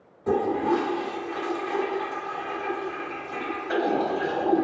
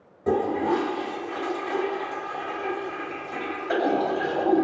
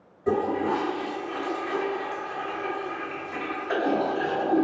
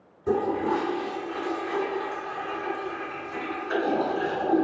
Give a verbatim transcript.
(no speech)